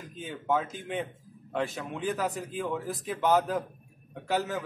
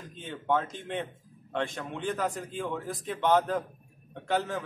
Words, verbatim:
की पार्टी में शमूलियत हासिल की और इसके बाद कल मैं